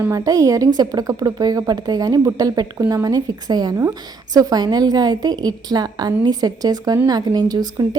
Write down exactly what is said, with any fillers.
అనమాట. Ear rings ఎప్పటికప్పుడు ఉపయోగపడతాయి కానీ బుట్టలు పెట్టుకుందామని ఫిక్స్ అయ్యాను. సో ఫైనల్గా అయితే ఇట్లా అన్నీ సెట్ చేసుకొని నాకు నేను చూసుకుంటే